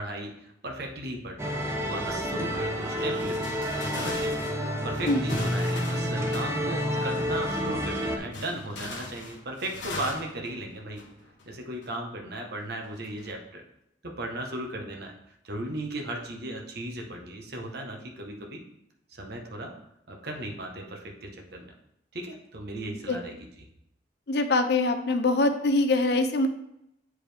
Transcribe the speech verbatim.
पढ़ाई परफेक्टली ही पढ़ना और बस शुरू कर दो, स्टेप ले परफेक्ट नहीं होना है, बस काम को करना शुरू कर देना है, डन हो जाना चाहिए। परफेक्ट तो बाद में कर ही लेंगे भाई, जैसे कोई काम करना है, पढ़ना है मुझे ये चैप्टर, तो पढ़ना शुरू कर देना है। जरूरी नहीं कि हर चीज़ें अच्छी ही से पढ़िए, इससे होता है ना कि कभी कभी समय थोड़ा कर नहीं पाते परफेक्ट के चक्कर में, ठीक है। तो मेरी यही सलाह रहेगी जी। जी, वाक़ई आपने बहुत ही गहराई से